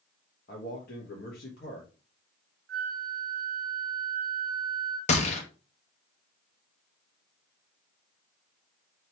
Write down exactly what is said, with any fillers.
I walked in Gramercy Park.